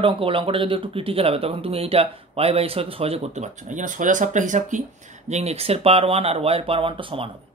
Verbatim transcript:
অঙ্ক বলে অঙ্কটা যদি একটু ক্রিটিক্যাল হবে তখন তুমি এইটা ওয়াই বাই এক্স হয়তো সহজে করতে পারছো না। এই জন্য সোজা সাপটা হিসাব কি, যে এক্সের পাওয়ার ওয়ান আর ওয়াইয়ের পাওয়ার ওয়ানটা সমান হবে।